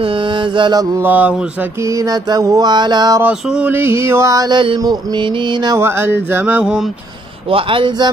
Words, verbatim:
أنزل الله سكينته على رسوله وعلى المؤمنين وألزمهم وألزم